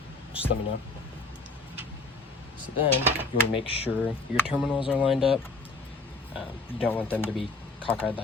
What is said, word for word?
just let me know. So then you want to make sure your terminals are lined up. Um, you don't want them to be cockeyed